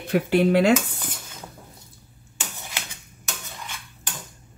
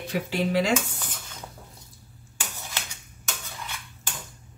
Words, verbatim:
fifteen minutes.